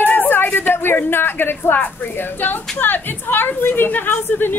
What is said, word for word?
We decided that we are not going to clap for you. Don't clap. It's hard leaving the house with a new